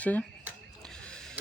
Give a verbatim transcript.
trzy.